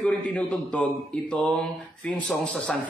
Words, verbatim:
ko rin tinutugtog itong theme song sa San